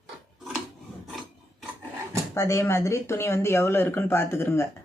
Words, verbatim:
அதே மாதிரி துணி வந்து எவ்வளோ இருக்குன்னு பார்த்துக்கிறோங்க.